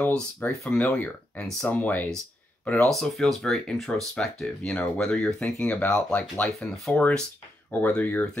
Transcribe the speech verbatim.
feels very familiar in some ways, but it also feels very introspective, you know, whether you're thinking about like life in the forest or whether you're thinking